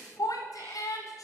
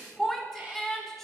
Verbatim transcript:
Point